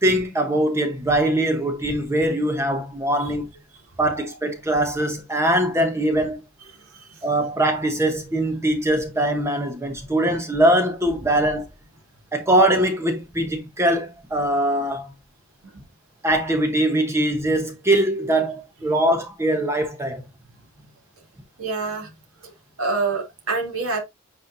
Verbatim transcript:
think about a daily routine where you have morning participate classes and then even uh, practices in teachers time management. Students learn to balance academic with physical uh, activity, which is a skill that lasts a lifetime. Yeah, uh, and we have